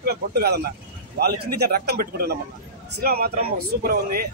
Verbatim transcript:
బొట్టు కాదన్న, వాళ్ళు చిందించిన రక్తం పెట్టుకుంటున్నామన్న. సినిమా మాత్రం సూపర్ ఉంది.